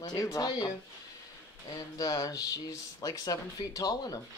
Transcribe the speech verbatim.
Let me tell you. And uh, she's like seven feet tall in them.